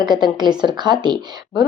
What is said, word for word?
અંકલેશ્વર ખાતે